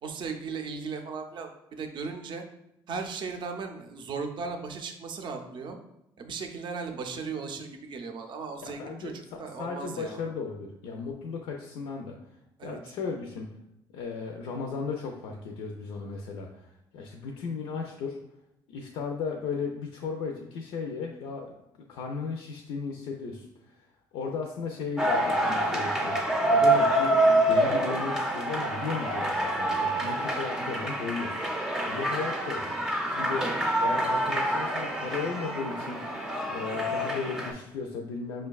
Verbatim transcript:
o sevgiyle ilgili falan filan bir de görünce her şeye rağmen zorluklarla başa çıkması rahatlıyor. Ya bir şekilde herhalde başarıya ulaşır gibi geliyor bana ama o zengin çocuk da olmaz sadece başarı da olabilir. Yani mutluluk açısından da. Evet. Yani şöyle düşün. Ee, Ramazan'da çok fark ediyoruz biz onu mesela. Ya işte bütün gün aç dur. İftarda böyle bir çorba iç, iki şey ye. Ya karnının şiştiğini hissediyorsun. Orada aslında şeyi bilmem